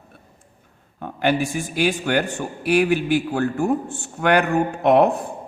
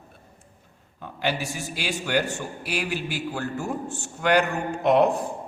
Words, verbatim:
uh, and this is a square, so a will be equal to square root of